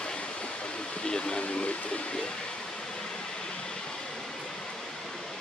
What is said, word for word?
Vietnam mới tới